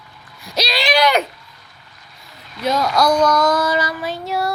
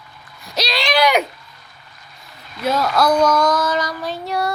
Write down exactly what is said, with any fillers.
Ya Allah, lamanya.